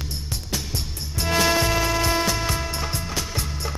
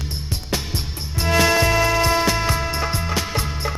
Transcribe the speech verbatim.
(no speech)